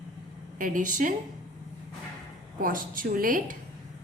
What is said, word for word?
addition, postulate,